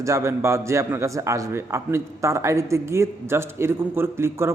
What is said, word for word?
যাবেন বা যে আপনার কাছে আসবে, আপনি তার আইডিতে গিয়ে জাস্ট এরকম করে ক্লিক করার